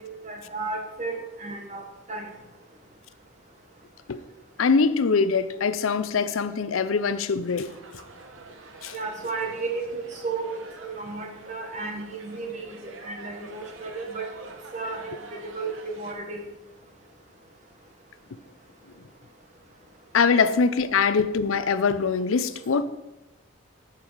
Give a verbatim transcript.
That art set and of time. I need to read it. It sounds like something everyone should read. Yeah, so I really think so. It's not uh, an easy read and emotional, but it's uh, incredible rewarding. I will definitely add it to my ever growing list. What